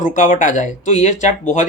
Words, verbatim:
रुकावट आ जाए तो ये चार्ट बहुत